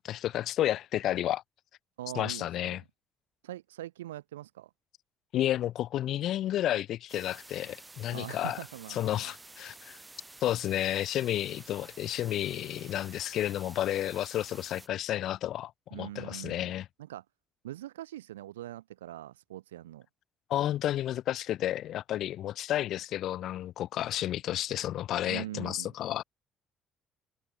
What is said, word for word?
た人たちとやってたりはしああ、まいいしたですね。ね。さい最近もやってますか？いえ、もうここにねんぐらいできてなくて、何あかあ、なるその、ほど。そうですね、趣味と趣味なんですけれども、バレエはそろそろ再開したいなとはうー思ってますん。ね。なんか、難しいっすよね、大人になってからスポーツやんの。ほんとに難しくて、やっぱり持ちたいんですけど、何個か趣味としてそのバレエうーやってますとん。かは。